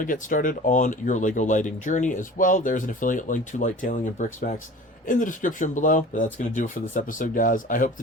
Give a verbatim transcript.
Get started on your LEGO lighting journey as well. There's an affiliate link to Lighttailing and Bricksmacks in the description below. But that's going to do it for this episode, guys. I hope